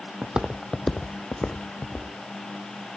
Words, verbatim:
(no speech)